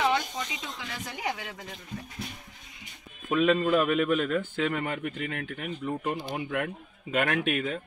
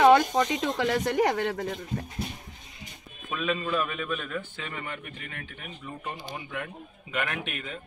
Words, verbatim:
All forty two colours ಅಲ್ಲಿ available ಇರುತ್ತೆ. Full length ಕೂಡ ಅವೈಲೇಬಲ್ ಇದೆ. Same M R P three ninety nine. Blue tone, own brand, guarantee ಇದೆ.